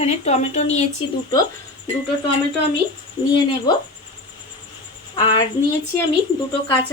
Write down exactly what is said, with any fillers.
এখানে টমেটো নিয়েছি দুটো দুটো টমেটো আমি নিয়ে নেব। আর নিয়েছি আমি দুটো কাঁচা